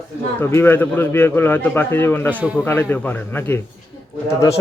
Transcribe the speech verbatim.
তো বিবাহিত পুরুষ বিয়ে করলে হয়তো বাকি জীবনটা সুখ কাটাইতেও পারেন নাকি। তো